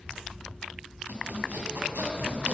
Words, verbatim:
(no speech)